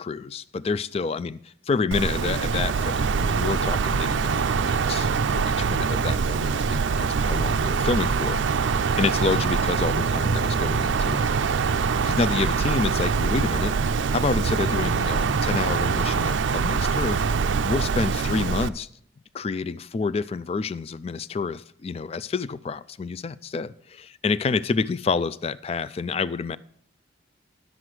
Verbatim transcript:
cruise, but there's still I mean, for every minute of that of that film, we're talking maybe twenty minutes. Each minute of that film is, you know, is how long we're filming for, and it's largely because all the time that was going into it. 'Cause now that you have a team, it's like, "Wait a minute, how about instead of doing a ten-hour rendition of of Minas Tirith, we'll spend three months creating four different versions of Minas Tirith, you know, as physical props, we'll use that instead." And it kinda typically follows that path, and I would ima